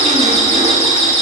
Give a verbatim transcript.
(no speech)